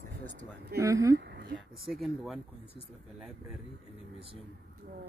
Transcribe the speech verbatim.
The first one. Mm-hmm. Yeah. The second one consists of a library and a museum.